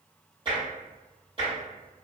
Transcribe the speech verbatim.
(no speech)